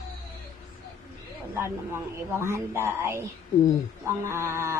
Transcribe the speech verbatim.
Wala namang ibang handa ay mm. mga